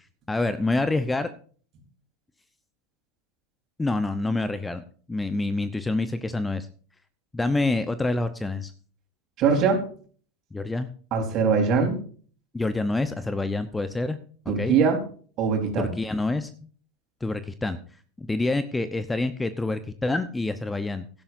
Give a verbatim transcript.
A ver, me voy a arriesgar. No, no, no me voy a arriesgar. Mi, mi, mi intuición me dice que esa no es. Dame otra de las opciones. Georgia, Georgia. Azerbaiyán, Georgia no es. Azerbaiyán puede ser. Ok. Turquía o Uzbekistán. Turquía no es. Turberquistán. Diría que estarían que Turberquistán y Azerbaiyán.